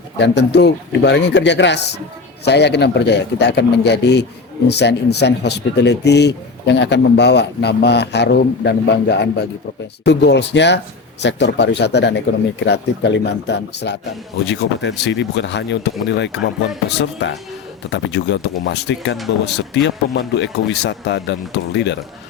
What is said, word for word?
Dan tentu dibarengi kerja keras, saya yakin dan percaya kita akan menjadi insan-insan hospitality yang akan membawa nama harum dan kebanggaan bagi provinsi. Itu goalsnya sektor pariwisata dan ekonomi kreatif Kalimantan Selatan. Uji kompetensi ini bukan hanya untuk menilai kemampuan peserta, tetapi juga untuk memastikan bahwa setiap pemandu ekowisata dan tour leader